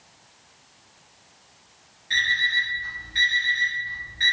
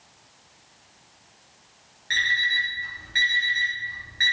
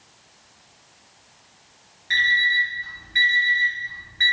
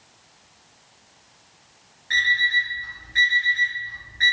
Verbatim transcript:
(no speech)